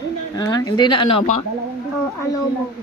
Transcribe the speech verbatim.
Ah, hindi na ano pa? Oh, ano mo.